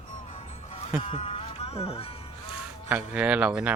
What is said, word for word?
หักแค่เราไว้นะ